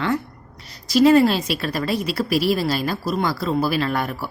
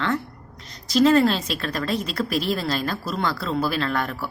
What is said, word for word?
சின்ன வெங்காயம் சேர்க்குறத விட இதுக்கு பெரிய வெங்காயம் தான் குருமாக்கு ரொம்பவே நல்லாயிருக்கும்.